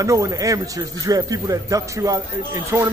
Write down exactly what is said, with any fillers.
I know in the amateurs, did you have people that ducked you out in, in tournaments?